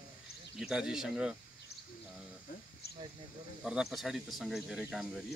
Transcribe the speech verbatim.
गीताजीसँग पर्दा पछाडि त सँगै धेरै काम गरियो।